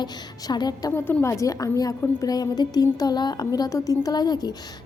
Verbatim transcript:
সাড়ে আটটা মতন বাজে। আমি এখন প্রায় আমাদের তিনতলা, আমরা তো তিনতলায় থাকি,